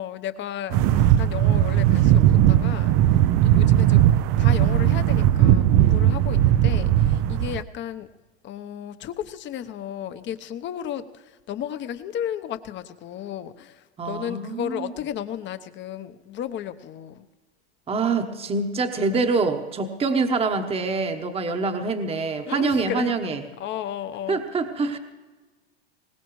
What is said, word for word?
어, 내가 난 영어 원래 관심이 없었다가 또 요즘에 좀 다 영어를 해야 되니까 공부를 하고 있는데 이게 약간 어, 초급 수준에서 이게 중급으로 넘어가기가 힘든 것 같아가지고 너는 아, 그거를 어떻게 넘었나 지금 물어보려고. 아, 진짜 제대로 적격인 사람한테 너가 연락을 했네. 음, 환영해, 그래. 환영해. 어, 어, 어.